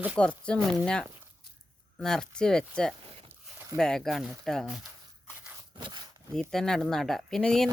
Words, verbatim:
ഇത് കുറച്ച് മുന്നേ നിറച്ച് വെച്ച ബാഗാണ് കേട്ടോ. ഇതിൽ തന്നെ അത് നടാം. പിന്നെ ഈ